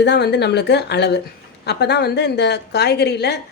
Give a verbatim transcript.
இதுதான் வந்து நம்மளுக்கு அளவு. அப்போ தான் வந்து இந்த காய்கறியில்